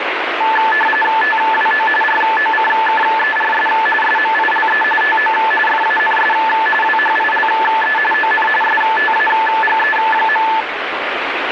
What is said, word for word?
(no speech)